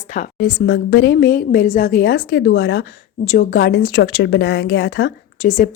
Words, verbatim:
था। इस मकबरे में मिर्ज़ा गियास के द्वारा जो गार्डन स्ट्रक्चर बनाया गया था, जिसे